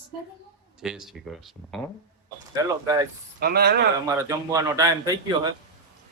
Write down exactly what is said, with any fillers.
જય Shri Krishna. Hello guys, અમે અમારો જમવાનો ટાઈમ થઈ ગયો છે.